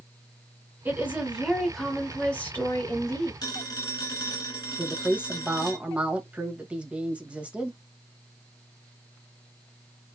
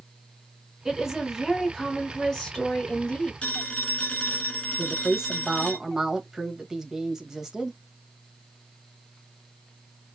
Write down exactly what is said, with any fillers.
It is a very commonplace story indeed. Did the priests of Baal or Moloch prove that these beings existed?